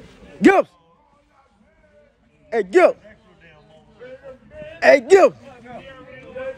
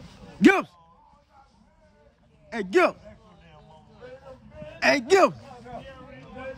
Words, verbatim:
Gibbs. Hey, Gibbs. Hey, Gibbs.